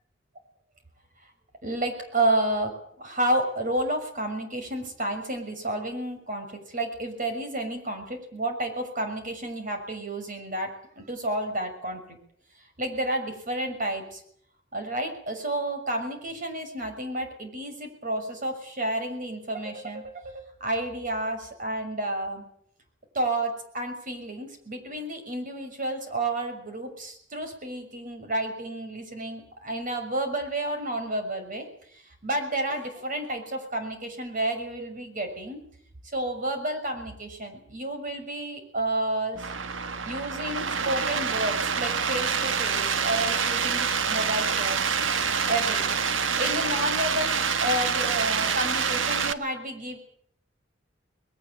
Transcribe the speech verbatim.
like uh, how role of communication styles in resolving conflicts, like if there is any conflict, what type of communication you have to use in that to solve that conflict. Like there are different types. All right, so communication is nothing but it is a process of sharing the information, ideas, and uh, thoughts and feelings between the individuals or groups through speaking, writing, listening in a verbal way or non-verbal way. But there are different types of communication where you will be getting. So verbal communication, you will be uh, using spoken words like face to face or using mobile phones, everything. In the non-verbal uh, uh, communication, you might be give